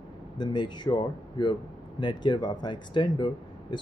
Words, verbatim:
then make sure your Netgear Wi-Fi extender is